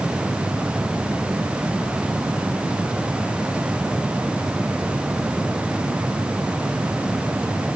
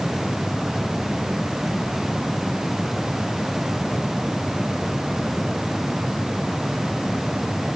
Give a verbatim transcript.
(no speech)